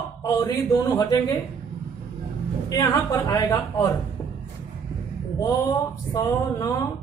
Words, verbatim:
और ये दोनों हटेंगे, यहां पर आएगा और व स न